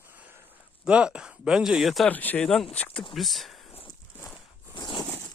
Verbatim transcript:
da bence yeter, şeyden çıktık biz.